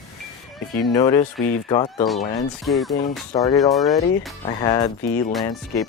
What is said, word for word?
If you notice, we've got the landscaping started already. I had the landscape